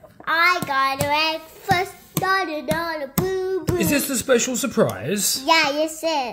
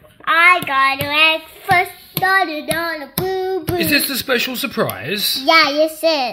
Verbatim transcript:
I got a breakfast, not a boo boo. Is this the special surprise? Yeah, yes it is.